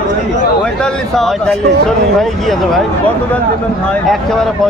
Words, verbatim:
পঁয়তাল্লিশ পঁয়তাল্লিশ। চলুন ভাই, কি আছে ভাই? কত দাম দেবেন ভাই? একেবারে